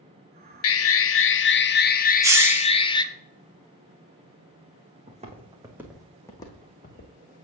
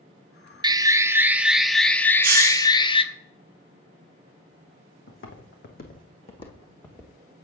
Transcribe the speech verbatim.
(no speech)